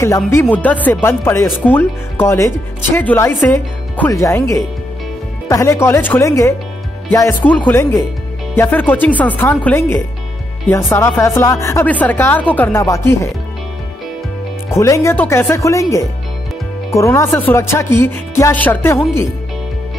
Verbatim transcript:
लंबी मुद्दत से बंद पड़े स्कूल कॉलेज छह जुलाई से खुल जाएंगे। पहले कॉलेज खुलेंगे या स्कूल खुलेंगे या फिर कोचिंग संस्थान खुलेंगे, यह सारा फैसला अभी सरकार को करना बाकी है। खुलेंगे तो कैसे खुलेंगे? कोरोना से सुरक्षा की क्या शर्तें होंगी?